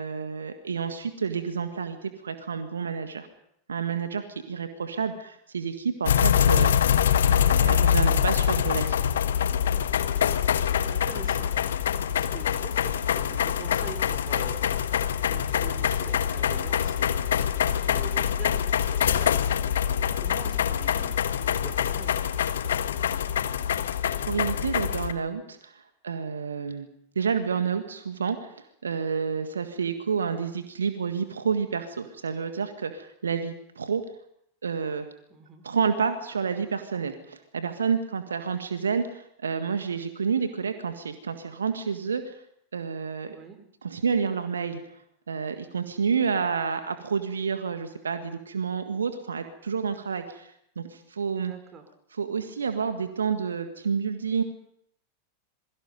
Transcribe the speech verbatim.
Heu et ensuite, l'exemplarité pour être un bon manager. Un manager qui est irréprochable, ses équipes en fait, heu, elles viendront pas suivre la vie. Intéressant, OK, OK. Des conseils pour, heu, planifier la bienveillance et et au final, qu'est-ce qui se passe après? Comment est-ce qu'on évite le burn-out? Pour éviter le burn-out, hem, déjà le burn-out souvent, heu, ça fait écho à un déséquilibre vie pro, vie perso. Ça veut dire que la vie pro, heu, Mmh mh. prend le pas sur la vie personnelle. La personne quand elle rentre chez elle, heu, moi j'ai j'ai connu des collègues quand ils quand ils rentrent chez eux, heu, Oui. ils continuent à lire leurs mails, heu, ils continuent à à produire, heu, je sais pas, des documents ou autres, enfin être toujours dans le travail. Donc faut, mmh, D'accord. faut aussi avoir des temps de team building